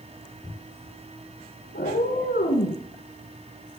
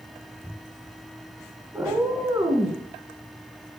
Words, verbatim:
(no speech)